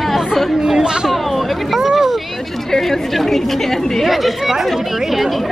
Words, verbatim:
Wow, everything's such a shame. Vegetarians don't eat candy. Yeah, it's biodegradable.